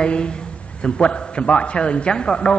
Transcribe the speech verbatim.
sầm puột sầm bọ chơi chẳng có đô